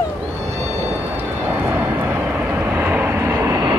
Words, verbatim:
(no speech)